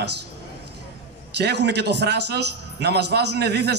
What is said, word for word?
μας. Και έχουν και το θράσος να μας βάζουν δίθεν